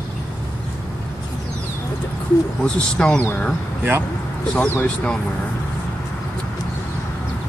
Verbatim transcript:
Cool. Well, this is stoneware. Yeah. Salt glaze stoneware.